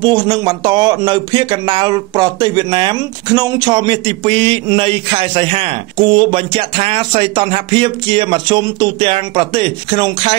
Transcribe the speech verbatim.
ពោះនឹងបន្តនៅភាគកណ្ដាលប្រទេសវៀតណាមក្នុងឆមាសទីពីរនៃខែសីហាគួរបញ្ជាក់ថាសីតុណ្ហភាពជាមធ្យមទូទាំងប្រទេសក្នុងខែ